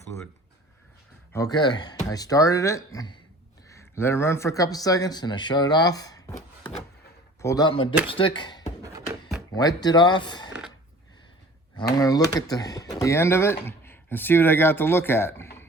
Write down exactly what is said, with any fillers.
fluid. Okay, I started it, let it run for a couple seconds, and I shut it off. Pulled out my dipstick, wiped it off. I'm gonna look at the, the end of it and see what I got to look at.